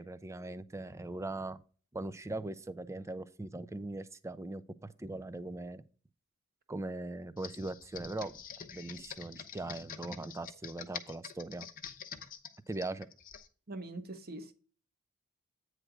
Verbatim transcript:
praticamente, e ora quando uscirà questo praticamente avrò finito anche l'università, quindi è un po' particolare come, come, come situazione, però è bellissimo, G T A è un gioco fantastico, che ha tratto la storia. A te piace? Veramente sì, sì.